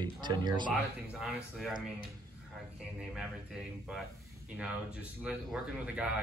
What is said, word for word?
Eight, ten um, years. A lot of things, honestly. I mean, I can't name everything, but you know, just li working with a guy